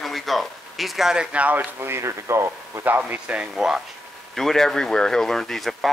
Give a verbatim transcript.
can we go? He's got to acknowledge the leader to go without me saying watch. Do it everywhere. He'll learn these are five.